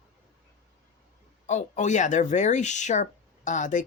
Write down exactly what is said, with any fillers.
Oh, oh yeah, they're very sharp. Uh, they